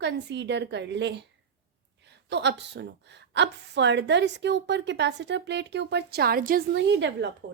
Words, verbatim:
Consider कर ले। तो अब सुनो, अब फर्दर इसके ऊपर कैपेसिटर प्लेट के ऊपर चार्जेस नहीं डेवलप हो